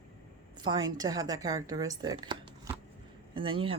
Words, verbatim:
find to have that characteristic. And then you have